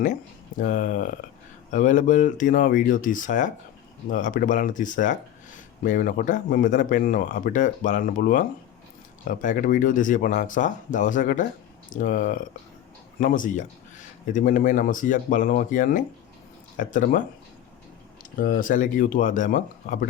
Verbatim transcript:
අවයිලබල් තියෙනවා වීඩියෝ තිස් හයක් අපිට බලන්න තිස් හයක් මේ වෙනකොට මම මෙතන පෙන්නනවා අපිට බලන්න පුළුවන් පැයකට වීඩියෝ දෙසිය පනහක් සහ දවසකට නවසීයක්. ඉතින් මෙන්න මේ නවසීයක් බලනවා කියන්නේ ඇත්තටම සැලකිය යුතු ආදායමක් අපිට